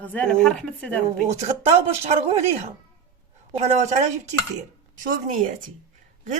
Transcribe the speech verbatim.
غزاله بحال رحمه سيدي ربي وتغطاو باش تحرقوا عليها. سبحانه وتعالى جبتي فيه. شوف نياتي غير